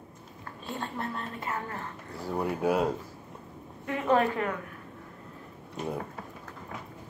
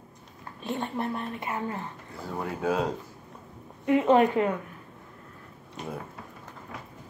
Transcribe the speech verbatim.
Eat like my man in the camera. This is what he does. Eat like him. Look.